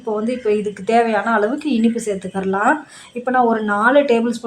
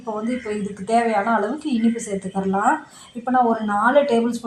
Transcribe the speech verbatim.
இப்போ வந்து இப்போ இதுக்கு தேவையான அளவுக்கு இனிப்பு சேர்த்துக்கிறலாம். இப்போ நான் ஒரு நாலு டேபிள் ஸ்பூன்